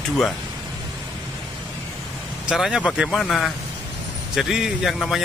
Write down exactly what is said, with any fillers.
dua. Caranya bagaimana? Jadi yang namanya